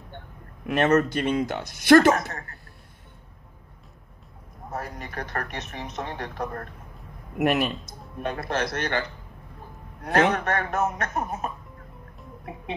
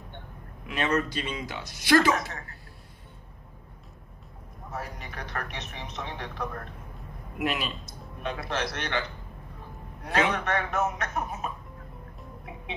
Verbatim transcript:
Never giving the shit up. भाई निके thirty streams तो नहीं देखता बैठ नहीं नहीं लगा तो ऐसे ही रहा never back down